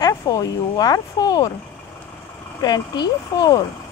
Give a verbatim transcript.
F O U R four, twenty-four.